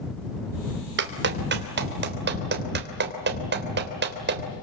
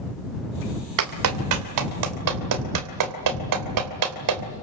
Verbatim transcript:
(no speech)